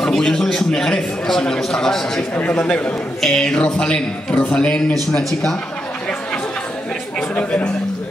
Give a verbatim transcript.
Orgulloso de su negrez, si me gusta más. Eh, Rosalén. Rosalén es una chica